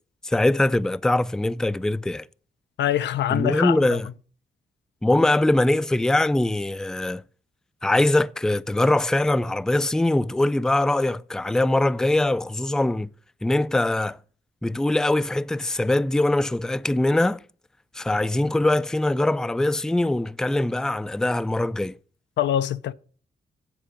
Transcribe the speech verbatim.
ساعتها تبقى تعرف ان انت كبرت يعني. ايوه عندك المهم، حق طبعا. المهم قبل ما نقفل يعني، آه، عايزك تجرب فعلا عربية صيني وتقول لي بقى رأيك عليها المرة الجاية، خصوصا ان انت بتقول قوي في حتة الثبات دي وانا مش متأكد منها. فعايزين كل واحد فينا يجرب عربية صيني ونتكلم بقى عن أدائها المرة الجاية. خلاص اتفقنا.